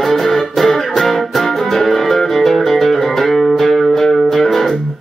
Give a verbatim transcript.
(no speech)